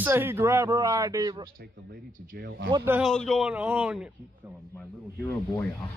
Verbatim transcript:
Say he grabbed her I D, bro. Take the lady to jail. What the hell's going on? Keep filling my little hero boy.